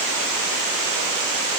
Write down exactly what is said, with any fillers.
(no speech)